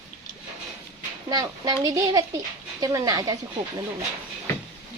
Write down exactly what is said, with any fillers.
นั่งนั่งดีๆแพตตี้จังหนาจะสิขุบนะลูกนะ